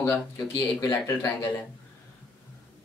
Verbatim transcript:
होगा क्योंकि ये इक्विलैटरल ट्रायंगल है।